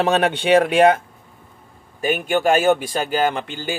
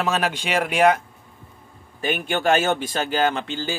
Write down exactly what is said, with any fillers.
mga nag-share diya. Thank you kayo bisag uh, mapili